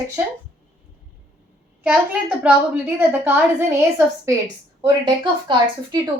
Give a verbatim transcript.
section. Calculate the probability that the card is an ace of spades. Or a deck of cards, fifty-two